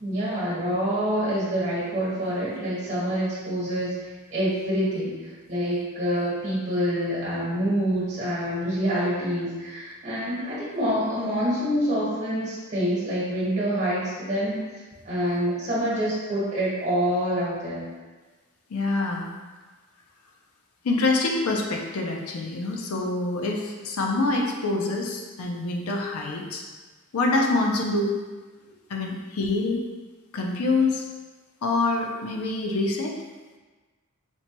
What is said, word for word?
Yeah, raw is the right word for it. Like summer exposes everything, like uh, people and moods and realities. And I think mo a monsoon softens things, like winter hides them, and summer just put it all out there. Yeah. Interesting perspective, actually. You know, so if summer exposes and winter hides, what does monsoon do? I mean, heal, confuse, or maybe reset?